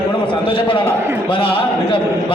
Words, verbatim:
మనం సంతోషపడాలా మన